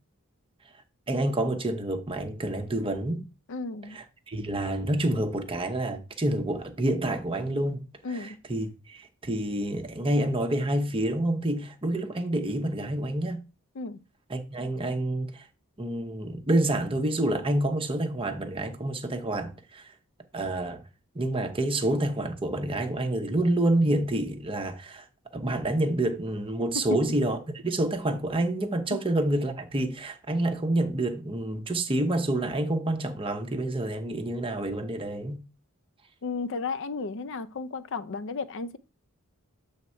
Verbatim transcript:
Anh anh có một trường hợp mà anh cần em tư vấn. Ừ. Thì là nó trùng hợp một cái là cái trường hợp của hiện tại của anh luôn. Ừ. thì thì ngay em nói về hai phía đúng không, thì đôi khi lúc anh để ý bạn gái của anh nhá. Ừ. Anh anh anh ừm, đơn giản thôi, ví dụ là anh có một số tài khoản, bạn gái có một số tài khoản. À, nhưng mà cái số tài khoản của bạn gái của anh thì luôn luôn hiển thị là bạn đã nhận được một số gì đó từ cái số tài khoản của anh, nhưng mà trong trường hợp ngược lại thì anh lại không nhận được ừm, chút xíu, mặc dù là anh không quan trọng lắm. Thì bây giờ thì em nghĩ như thế nào về vấn đề đấy? Ừ, thật ra em nghĩ thế nào không quan trọng bằng cái việc anh